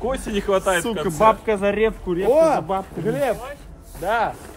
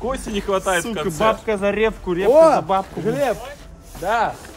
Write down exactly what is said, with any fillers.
Кости не хватает. Сука, в конце. Бабка за репку, репка О, за бабку. Глеб, да.